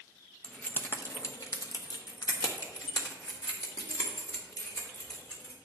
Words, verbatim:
(no speech)